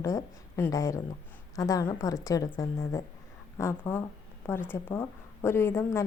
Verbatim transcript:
ഉണ്ടായിരുന്നു. അതാണ് പറിച്ചെടുക്കുന്നത്. അപ്പോൾ പറിച്ചപ്പോൾ ഒരുവിധം നല്ല